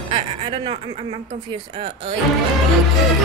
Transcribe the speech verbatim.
I I don't know. I'm I'm I'm confused. Uh. uh, uh, uh